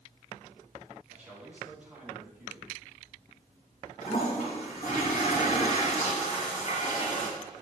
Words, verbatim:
Shall waste no time refuting.